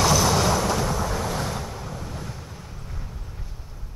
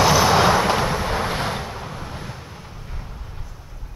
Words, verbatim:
(no speech)